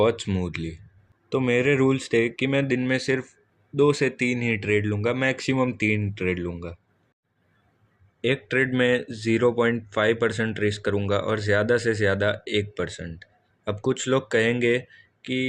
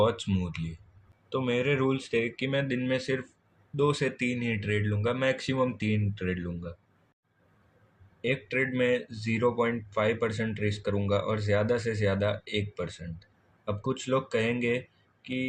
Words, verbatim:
बहुत स्मूथली। तो मेरे रूल्स थे कि मैं दिन में सिर्फ दो से तीन ही ट्रेड लूँगा, मैक्सिमम तीन ट्रेड लूँगा। एक ट्रेड में zero point five percent risk करूँगा और ज़्यादा से ज़्यादा एक परसेंट। अब कुछ लोग कहेंगे कि